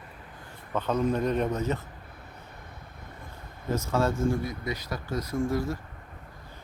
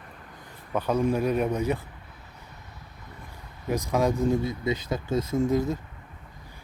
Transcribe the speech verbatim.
Bakalım neler yapacak. Göz kanadını bir beş dakika ısındırdı.